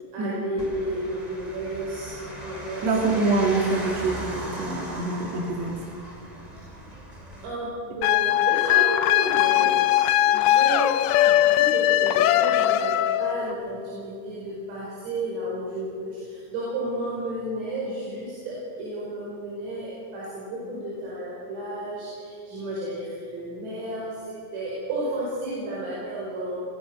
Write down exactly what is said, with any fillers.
Là, pour moi, il faut que je dise euh, une copine qui veut dire. Euh, pour l'instant, mais j'ai pas l'opportunité de passer là où je veux. Donc, on m'emmenait juste et on m'emmenait passer beaucoup de temps à la plage. J'y mangeais des fruits de mer. C'était offensif la manière dont